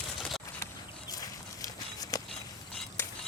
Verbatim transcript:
(no speech)